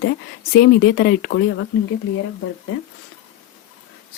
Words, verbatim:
Same ಇದೇ ಥರ ಇಟ್ಕೊಳ್ಳಿ, ಅವಾಗ ನಿಮಗೆ ಕ್ಲಿಯರಾಗಿ ಬರುತ್ತೆ.